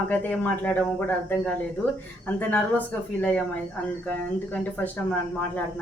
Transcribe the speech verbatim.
నాకైతే ఏం మాట్లాడామో కూడా అర్థం కాలేదు, అంత నర్వస్గా ఫీల్ అయ్యాము. అందుక ఎందుకంటే ఫస్ట్ టైం మాట్లాడుతున్నాను